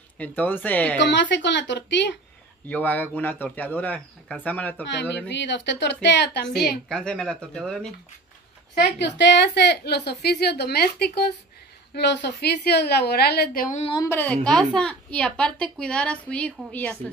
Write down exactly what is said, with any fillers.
Entonces... ¿Y cómo hace con la tortilla? Yo hago una torteadora. Cánsame la torteadora. Ay, mi vida. ¿Usted tortea sí, también? Sí, cánsame la torteadora a mí. O sea que ya. Usted hace los oficios domésticos, los oficios laborales de un hombre de uh-huh. casa y aparte cuidar a su hijo y a sí. su